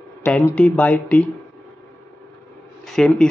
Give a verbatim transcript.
tan t by t same is